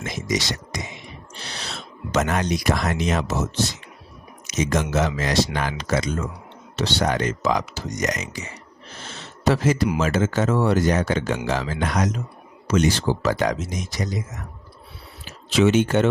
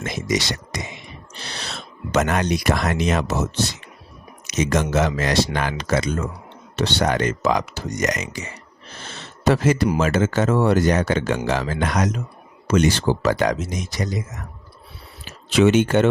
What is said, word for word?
नहीं दे सकते। बना ली कहानियाँ बहुत सी कि गंगा में स्नान कर लो तो सारे पाप धुल जाएंगे, तो फिर तुम मर्डर करो और जाकर गंगा में नहा लो, पुलिस को पता भी नहीं चलेगा। चोरी करो